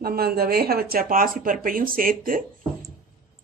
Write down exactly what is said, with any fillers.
நம்ம அந்த வேக வச்ச பாசி பருப்பையும் சேர்த்து